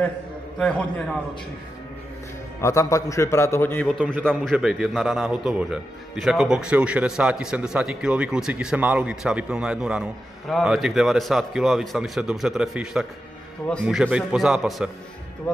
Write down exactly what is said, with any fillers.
To je hodně náročný. A tam pak už vypadá to hodně i o tom, že tam může být jedna rana hotovo, že? Když Právě. jako boxují šedesát sedmdesát kiloví kluci, ti se málo kdy třeba vypnou na jednu ranu, Právě. ale těch devadesát kilo a víc tam, když se dobře trefíš, tak vlastně může být po zápase.